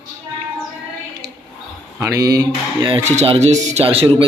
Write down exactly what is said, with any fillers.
आणि याची चार्जेस चारशे रुपये